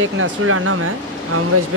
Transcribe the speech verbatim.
एक नसरुल नाम है, हम वेस्ट